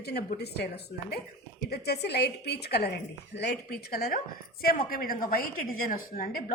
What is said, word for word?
చిన్న బుటీ స్టైల్ వస్తుందండి. ఇది వచ్చేసి లైట్ పీచ్ కలర్ అండి, లైట్ పీచ్ కలర్ సేమ్ ఒకే విధంగా వైట్ డిజైన్ వస్తుందండి.